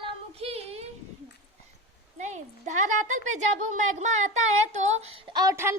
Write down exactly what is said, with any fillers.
नहीं, धरातल पे जब मैग्मा आता है तो और ठंड